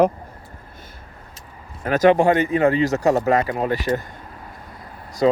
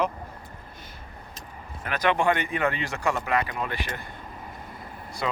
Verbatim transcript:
And I talk about how they, you know, they use the color black and all this shit.